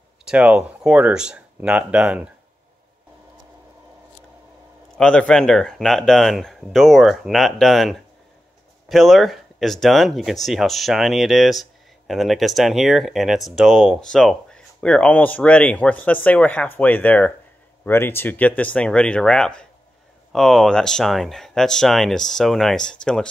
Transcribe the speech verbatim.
Tell quarters, not done. Other fender, not done. Door, not done. Pillar is done. You can see how shiny it is. And then it gets down here and it's dull. So we are almost ready. We're, let's say we're halfway there. Ready to get this thing ready to wrap. Oh, that shine. That shine is so nice. It's gonna look